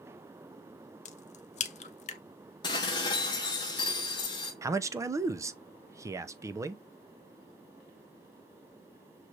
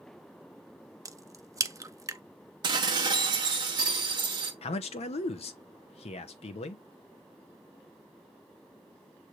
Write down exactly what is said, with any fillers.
How much do I lose? He asked feebly.